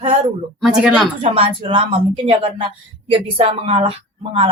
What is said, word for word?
baru loh. Majikan lama. Itu sama majikan lama. Mungkin ya karena dia bisa mengalah mengalah